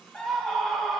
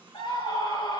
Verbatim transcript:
(no speech)